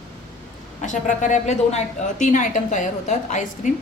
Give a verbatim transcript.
अशा प्रकारे आपले दोन आयट तीन आयटम तयार होतात. आईस्क्रीम,